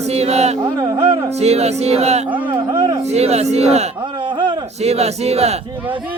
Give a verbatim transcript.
Shiva Shiva Shiva Shiva Shiva Shiva Shiva